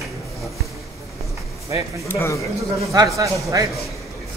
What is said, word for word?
Sir, sir, right.